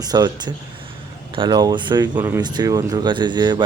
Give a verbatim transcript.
সমস্যা হচ্ছে তাহলে অবশ্যই কোনো মিস্ত্রি বন্ধুর কাছে যেয়ে